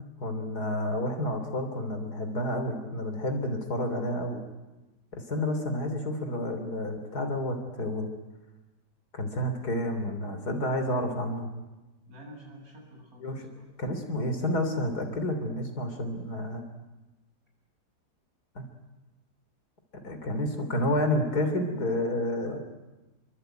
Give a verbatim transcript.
كنا واحنا اطفال كنا بنحبها قوي، كنا بنحب نتفرج عليها قوي. استنى بس انا عايز اشوف ال- ال- البتاع دوت كان سنة كام، ولا صدق عايز اعرف عنه. لا انا مش عارف شكله يوش، خالص. كان اسمه ايه؟ استنى بس انا اتاكد لك من اسمه عشان آه، كان اسمه، كان هو يعني متاخد آه،